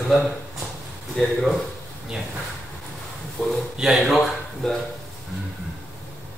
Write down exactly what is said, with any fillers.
Надо? Я игрок? Нет. Понял. Я игрок? Да.